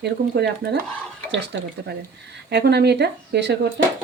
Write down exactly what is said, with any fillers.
এরকম করে আপনারা চেষ্টা করতে পারেন। এখন আমি এটা প্রেসার কুকারটা